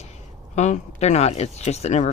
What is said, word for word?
Well, they're not. It's just that never